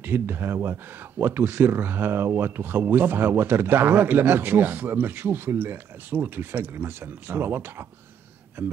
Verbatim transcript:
تهدها وتثرها وتخوفها وتردعها. لما تشوف يعني. لما تشوف سورة الفجر مثلا، سورة آه. واضحة،